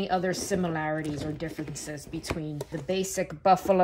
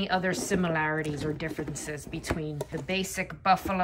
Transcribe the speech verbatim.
Other similarities or differences between the basic Buffalo